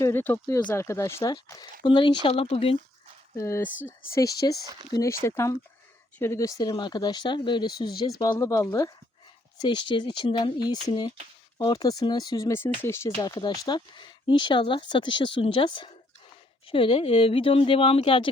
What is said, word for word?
şöyle topluyoruz arkadaşlar. Bunları inşallah bugün e, seçeceğiz. Güneş de tam şöyle göstereyim arkadaşlar. Böyle süzeceğiz. Ballı ballı seçeceğiz. İçinden iyisini, ortasını, süzmesini seçeceğiz arkadaşlar. İnşallah satışa sunacağız. Şöyle e, videonun devamı gelecek.